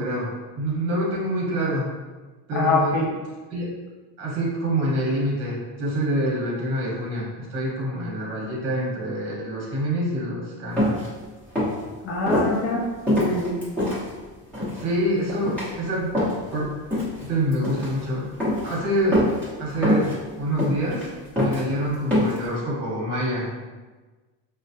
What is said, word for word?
pero no no lo tengo muy claro, Ah, pero ok. estoy así como en el límite. Yo soy del veintiuno de junio, estoy como en la rayita entre los Géminis y los Cáncer. Ah, ya. Sí, sí. Sí, eso, esa parte me gusta mucho. Hace, hace unos días me leyeron como el horóscopo maya